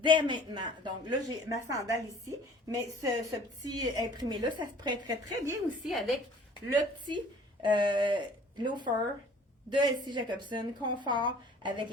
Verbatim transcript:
dès maintenant. Donc là, j'ai ma sandale ici, mais ce, ce petit imprimé-là, ça se prêterait très bien aussi avec le petit euh, loafer de L C Jacobson, confort, avec